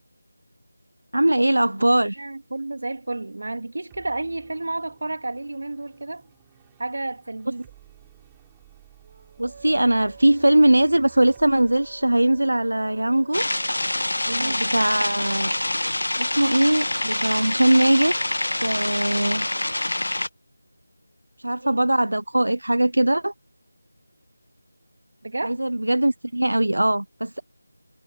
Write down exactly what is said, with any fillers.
عاملة ايه الأخبار؟ آه، كله زي الفل. ما عندكيش كده اي فيلم اقعد اتفرج عليه اليومين دول كده؟ حاجه تسليني. بصي أنا في فيلم نازل بس هو لسه منزلش، هينزل على يانجو. قولي. بتاع اسمه ايه؟ بتاع هشام ماجد. آه، مش عارفة، بضع دقائق حاجة كده. بجد؟ عايزة بجد، مستنية قوي اه بس.